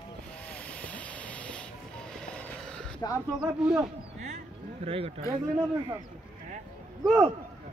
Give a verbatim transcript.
चार सौ का पूरा रहेगा। देख लेना मेरे साथ। गो।